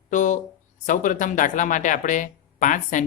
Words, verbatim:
તો સૌપ્રથમ દાખલા માટે આપણે પાંચ સેન્ટી